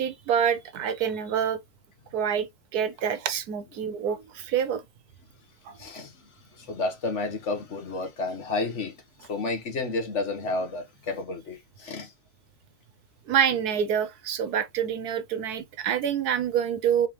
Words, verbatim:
it, but I can never quite get that smoky oak flavor. So that's the magic of good work and high heat. So my kitchen just doesn't have that capability. Mine neither. So back to dinner tonight. I think I'm going to